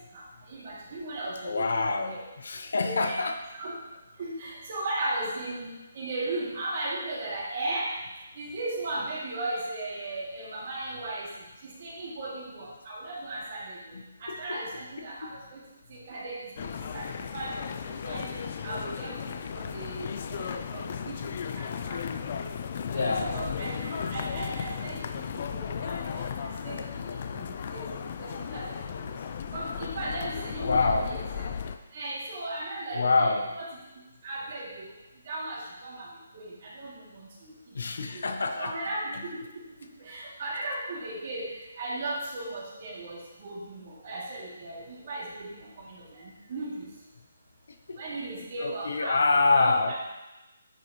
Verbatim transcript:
Wow. So when I was in in a room, I'm like, look at that, eh? Is this one baby or is a, a mama and why is it? She's taking boarding form. I will not do answer anything. As far as something that I was going to take her there is because I find out then I will get the Easter, uh, this is two years ago. Two years ago. Yeah. Wow. And so I'm not like, wow. What is I beg you, that one should come and be praying. I don't even want to eat it. Another another food again I loved so much there was golden more. Uh, sorry, uh, which why is golden more coming up then? Noodles. When noodles came up, Okay. Ah.